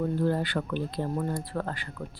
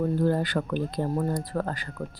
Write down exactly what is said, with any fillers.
বন্ধুরা সকলে কেমন আছো? আশা করছি